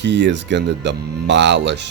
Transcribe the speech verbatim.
he is going to demolish